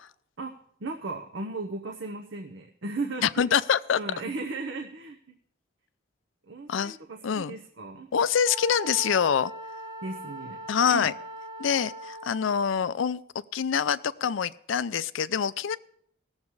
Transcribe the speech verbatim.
あ、なんかあんま動かせませんね。本当？はい。温あ、泉とか好うん。温きですか？泉好きなんですよ。ですね。はい。で、あの、お沖縄とかも行ったんですけど、でも沖縄